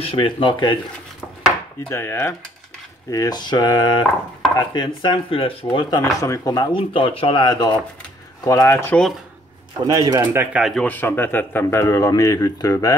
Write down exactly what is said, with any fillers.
húsvétnak egy ideje, és hát én szemfüles voltam, és amikor már unta a család a kalácsot, akkor negyven dekát gyorsan betettem belőle a mélyhűtőbe.